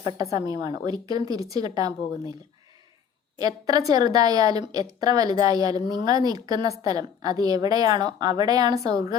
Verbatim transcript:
പെട്ട സമയമാണ്, ഒരിക്കലും തിരിച്ചു കിട്ടാൻ പോകുന്നില്ല. എത്ര ചെറുതായാലും എത്ര വലുതായാലും നിങ്ങൾ നിൽക്കുന്ന സ്ഥലം അത് എവിടെയാണോ അവിടെയാണ് സ്വർഗം